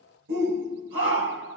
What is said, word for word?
Ooh, ha!